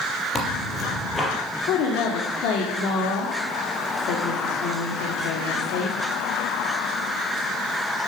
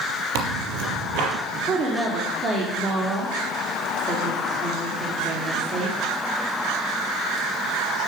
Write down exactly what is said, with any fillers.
Put another plate, Nora, said Missus Henry, entering the seat.